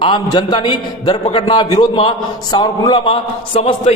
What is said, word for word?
આમ જનતાની ધરપકડના વિરોધમાં સાવરકુંડલામાં સમસ્ત